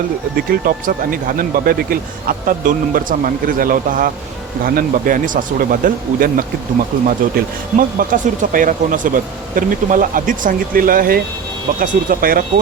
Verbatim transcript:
देखील टॉपचाच आणि घाणन बाब्या देखील आत्ताच दोन नंबरचा मानकरी झाला होता. हा घाणन बाब्या आणि सासवडे बादल उद्या नक्कीच धुमाकूळ माजवतील. मग बकासूरचा पैरा कोणासोबत, तर मी तुम्हाला आधीच सांगितलेलं आहे बकासूरचा पैरा कोण